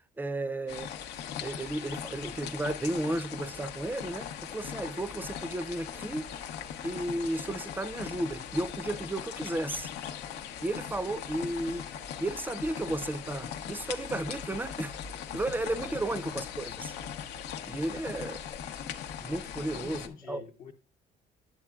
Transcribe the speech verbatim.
É, ele, ele, ele, ele vai, vem um anjo conversar com ele, né? Ele falou assim, ah, ele falou que você podia vir aqui e solicitar minha ajuda. E eu podia pedir o que eu quisesse. E ele falou, e, e ele sabia que eu vou aceitar. Isso é livre-arbítrio, né? Ele, ele é muito irônico com as coisas. E ele é muito poderoso. De,